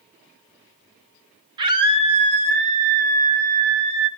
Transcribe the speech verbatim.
(no speech)